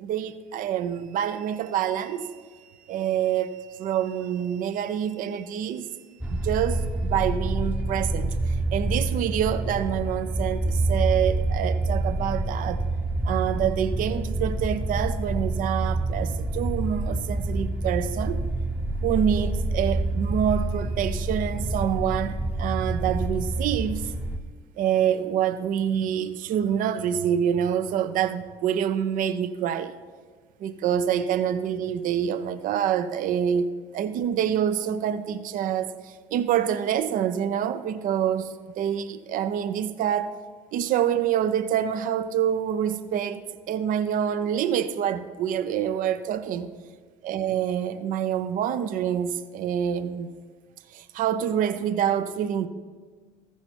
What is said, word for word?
They um, bal- make a balance uh, from negative energies just by being present. And this video that my mom sent said uh, talk about that uh, that they came to protect us when it's a, a too sensitive person who needs uh, more protection and someone uh, that receives uh, what we should not receive, you know. So that video made me cry because I cannot believe they, oh my God, they, I think they also can teach us important lessons, you know, because they, I mean, this cat is showing me all the time how to respect uh, my own limits, what we uh, were talking, uh, my own boundaries, um, how to rest without feeling